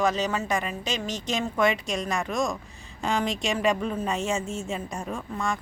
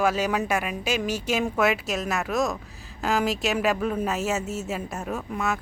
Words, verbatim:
వాళ్ళు ఏమంటారంటే మీకేం కోయట్కి వెళ్ళినారు, మీకేం డబ్బులు ఉన్నాయి అది ఇది అంటారు. మాకు